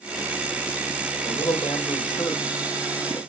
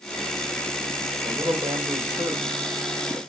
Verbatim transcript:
A little bamboo flute.